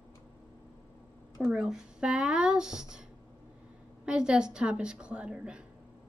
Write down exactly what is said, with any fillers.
real fast. My desktop is cluttered.